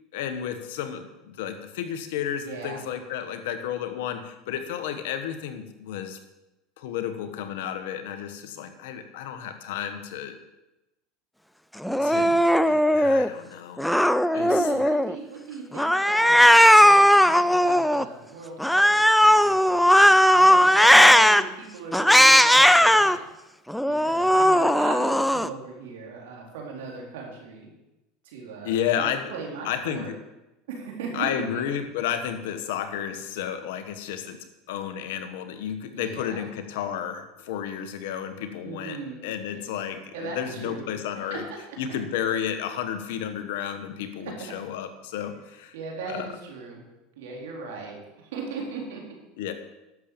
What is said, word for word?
and with some of the, like, the figure skaters and things Yeah. like that, like that girl that won, but it felt like everything was political coming out of it, and I just was like, I I don't have time to attend I don't know. It's over here, uh, from another country to, uh, Yeah, I play in my I think sport. I agree, but I think that soccer is so like, it's just its own animal that you could they put it in Yeah. Qatar four years ago and people went, Mhm. and it's like, Yeah, that's there's no true. place on earth you could bury it a hundred feet underground and people would show up, so, Yeah, that is uh true. Yeah, you're right. Yeah.